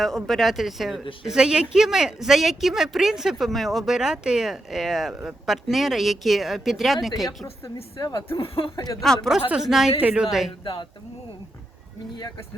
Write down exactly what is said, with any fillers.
Обиратися, за якими, за якими принципами обирати е, партнера, які підрядника? Знаєте, я просто місцева, тому я дуже а, просто знаєте людей. людей. Знаю, да, тому мені якось